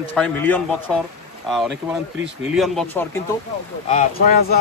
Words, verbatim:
ছয় মিলিয়ন বছর, অনেকে বলেন ত্রিশ মিলিয়ন বছর, কিন্তু ছয় হাজার